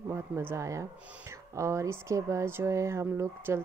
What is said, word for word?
बहुत मज़ा आया। और इसके बाद जो है हम लोग चल